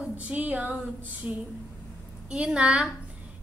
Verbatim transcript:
diante. E na